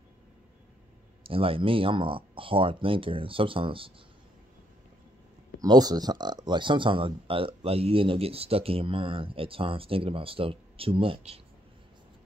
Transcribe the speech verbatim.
And like me, I'm a hard thinker, and sometimes, most of the time, like sometimes, I, I, like you end up getting stuck in your mind at times thinking about stuff too much.